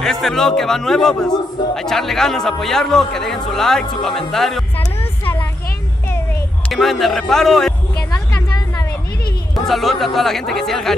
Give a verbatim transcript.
Este vlog que va nuevo, pues a echarle ganas, a apoyarlo, que dejen su like, su comentario. Saludos a la gente de Imagen de Reparo. Que no alcanzaron a venir y... Un saludo a toda la gente que sigue el